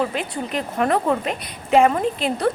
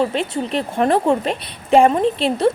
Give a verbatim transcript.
করবে, চুলকে ঘন করবে, তেমনই কিন্তু